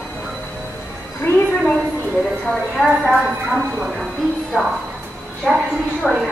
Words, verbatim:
Please remain seated until the carousel has come to a complete stop. Check to be sure you have